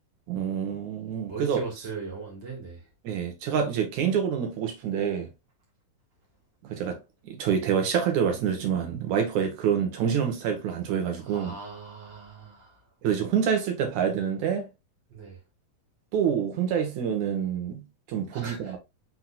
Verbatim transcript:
어 그래서 멀티버스 영화인데 네. 예 제가 이제 개인적으로는 보고 싶은데 그 제가 이 저희 대화 시작할 때도 말씀드렸지만 와이프가 이제 그런 정신없는 스타일을 별로 안 좋아해 가지고 아. 그래서 이제 혼자 있을 때 봐야 되는데 네. 또 혼자 있으면은 좀 보기가